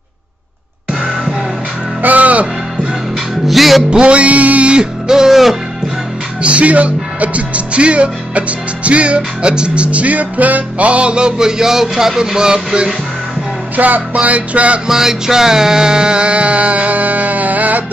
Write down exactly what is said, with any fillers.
Uh, yeah, boy. Uh, cheer, a cheer, a cheer, a cheer pen all over yo type of muffin. Trap my, trap my, trap.